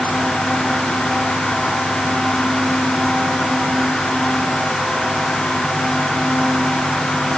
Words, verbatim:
(no speech)